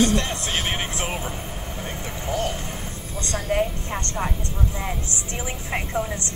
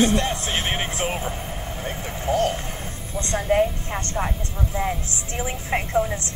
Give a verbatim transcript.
That's the inning's over. Make the call. Well, Sunday, Cash got his revenge, stealing Francona's